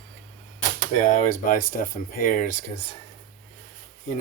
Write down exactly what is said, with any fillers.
But yeah, I always buy stuff in pairs because